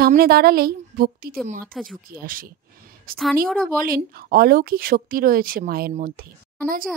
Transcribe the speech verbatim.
সামনে দাঁড়ালেই ভক্তিতে মাথা ঝুঁকিয়ে আসে। স্থানীয়রা বলেন অলৌকিক শক্তি রয়েছে মায়ের মধ্যে। জানা যায়